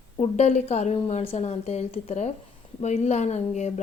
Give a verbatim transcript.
ವುಡ್ಡಲ್ಲಿ carving ಮಾಡಿಸೋಣ ಅಂತ ಹೇಳ್ತಿರ್ತಾರೆ. ಇಲ್ಲ ನನಗೆ